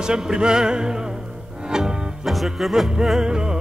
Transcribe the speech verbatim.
En primera, yo sé que me espera